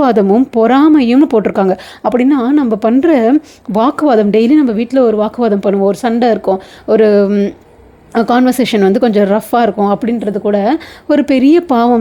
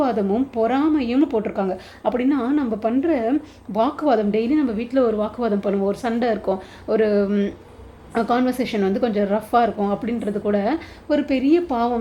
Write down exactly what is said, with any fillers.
வாதமும் பொறாமையும் போட்டிருக்காங்க. அப்படின்னா நம்ம பண்ணுற வாக்குவாதம், டெய்லி நம்ம வீட்டில் ஒரு வாக்குவாதம் பண்ணுவோம், ஒரு சண்டை இருக்கும், ஒரு கான்வர்சேஷன் வந்து கொஞ்சம் ரஃப்பாக இருக்கும் அப்படின்றது கூட ஒரு பெரிய பாவம்